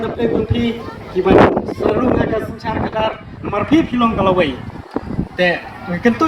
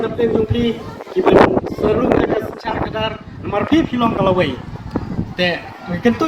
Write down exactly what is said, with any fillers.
Penting mungkin kita seluruh ada secara kadar marfi film kalau way. Teh, kentu